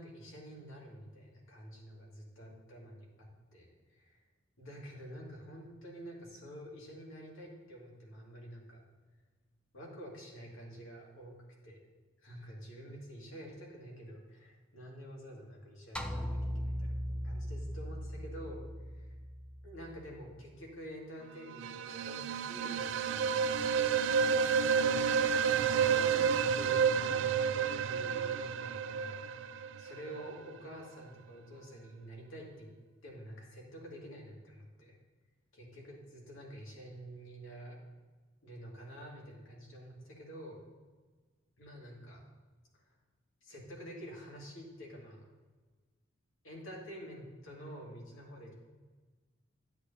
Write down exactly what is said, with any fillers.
医者になるみたいな感じのがずっと頭にあって、だけどなんか本当になんかそう医者になりたいって思ってもあんまりなんかワクワクしない感じが多くて、なんか自分別に医者やりたくないけど、なんでわざわざなんか医者にならなきゃいけないんだろうみたいな感じでずっと思ってたけど、なんかでも結局エンターテインメントそれをお母さんとかお父さんになりたいって言ってもなんか説得できないなって思って、結局ずっとなんか医者になるのかなみたいな感じで思ってたけど、まあなんか説得できる話っていうか、まあエンターテインメントの道の方で